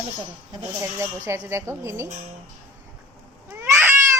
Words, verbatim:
বসে আছে, দেখো ঘিনি।